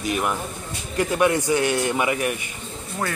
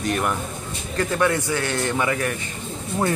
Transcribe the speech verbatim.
¿Qué te parece Marrakech? Muy